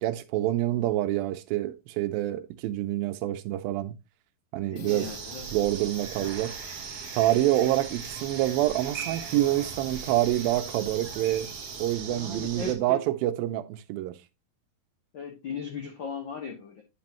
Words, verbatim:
Gerçi Polonya'nın da var ya işte şeyde İkinci Dünya Savaşı'nda falan hani biraz zor durumda kaldılar. Tarihi olarak ikisinde var ama sanki Yunanistan'ın tarihi daha kabarık ve o yüzden Yani günümüzde evet, daha de- çok yatırım yapmış gibiler. evet, deniz gücü falan var ya böyle.